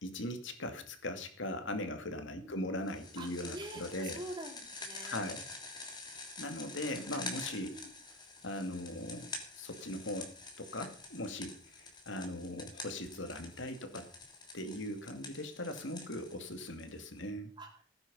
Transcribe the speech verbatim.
いちにちかふつかしか雨が降らない、曇らないっていうようなところあ、そうで、なんですはい。ね。なので、まあ、もし、あの、そっちの方とか、もし、あの、星空見たいとかっていう感じでしたら、すごくおすすめですね。あ